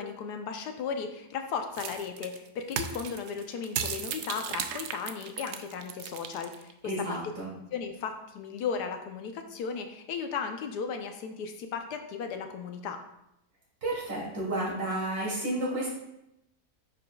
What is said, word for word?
come ambasciatori rafforza la rete perché diffondono velocemente le novità tra coetanei e anche tramite social. Questa Esatto. partecipazione infatti migliora la comunicazione e aiuta anche i giovani a sentirsi parte attiva della comunità. Perfetto, guarda, essendo questa